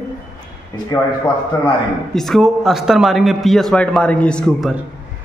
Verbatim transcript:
इसके बाद इसको अस्तर मारेंगे, इसको अस्तर मारेंगे, पी एस वाइट मारेंगे इसके ऊपर।